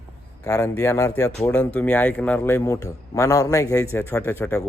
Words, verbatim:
कारण देणार त्या थोडं तुम्ही ऐकणार लय मोठं. मनावर नाही घ्यायचं छोट्या छोट्या